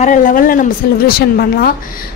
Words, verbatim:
வேறு லெவலில் நம்ம செலிப்ரேஷன் பண்ணலாம்.